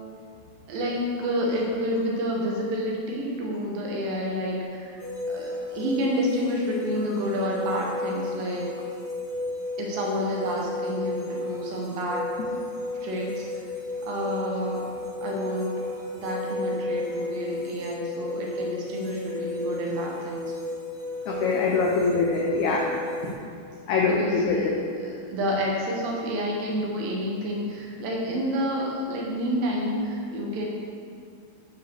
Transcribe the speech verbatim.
like uh, if, if with the visibility to the A I, like uh, he can distinguish between the good or bad things. Like if someone is asking him to do some bad traits, uh, I want that human trait to be in A I so it can distinguish between good and bad things. Okay, I do agree with it. Yeah, I do agree Because with it. uh, the access of A I can do anything. Like in the like meantime, you can